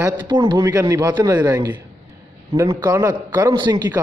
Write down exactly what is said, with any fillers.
महत्वपूर्ण भूमिका निभाते नजर आएंगे। ननकाना करम सिंह की